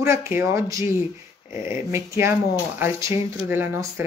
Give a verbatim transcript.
che oggi eh, mettiamo al centro della nostra